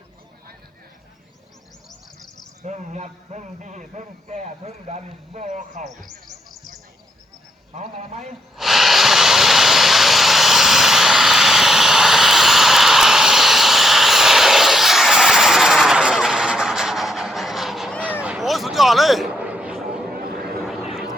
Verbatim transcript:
เพิ่งยัดเพิ่งดีเพิ่งแก่เพิ่งดันโบเข่าเอามาไหมโอ้สุดยอดเลย